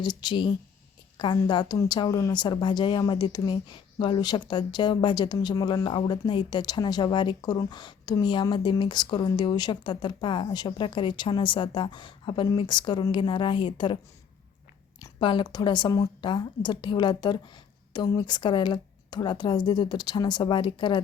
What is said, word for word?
मिरची, कांदा, तुमच्या आवडीनुसार भाज्या यामध्ये तुम्ही घालू शकता. ज्या भाज्या तुमच्या मुलांना आवडत नाहीत त्या छान अशा बारीक करून तुम्ही यामध्ये मिक्स करून देऊ शकता. तर पहा अशा प्रकारे छान असं आता आपण मिक्स करून घेणार आहे. तर पालक थोडासा मोठा जर ठेवला तर तो मिक्स करायला थोडा त्रास देतो, तर छान असा बारीक करा.